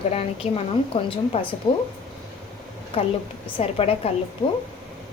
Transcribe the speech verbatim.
ఉడకడానికి మనం కొంచెం పసుపు, కల్లుప్పు, సరిపడా కల్లుప్పు,